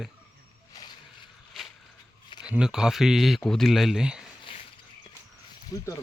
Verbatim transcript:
ಇನ್ನು ಕಾಫಿ ಕೂದಿಲ್ಲ ಇಲ್ಲಿ.